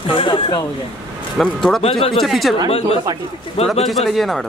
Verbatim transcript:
आपका हो गया मैम, थोड़ा पीछे पीछे पीछे थोड़ा पीछे चले जाइए ना मैडम।